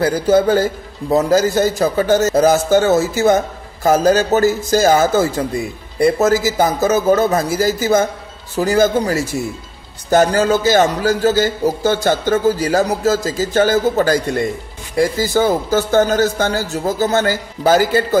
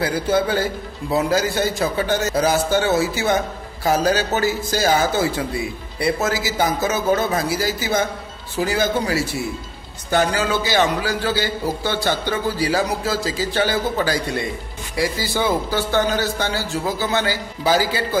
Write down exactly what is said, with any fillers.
फेरुवा बेले बंडारी साही छकटारे रास्तार होइथिबा खालरे पड़ी से आहत होइचंती। एपरिकी तांकर गोड़ भांगी जाइथिबा सुनिबाकु मिलिछि। स्थानीय लोके आम्बुलेंस जोगे उक्त छात्र को जिला मुख्य चिकित्सालय को पठाइथिले। एतिसह उक्त स्थान रे स्थानीय युवक माने बारिकेड